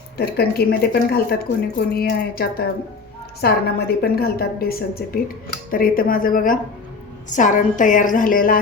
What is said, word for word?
तर कणकीमध्ये पण घालतात कोणी कोणी, ह्याच्यात सारणामध्ये पण घालतात बेसनचे पीठ. तर इथं माझं बघा सारण तयार झालेलं आहे.